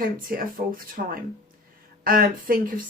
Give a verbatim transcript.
attempt it a fourth time. Um, think of